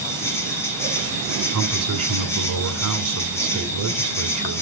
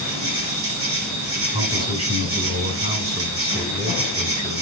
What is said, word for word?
The composition of the lower house of the state legislature